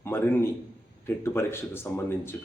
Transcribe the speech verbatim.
మరిన్ని టెట్ పరీక్షకు సంబంధించి